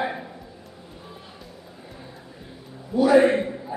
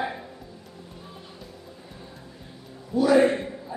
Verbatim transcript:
ஊரை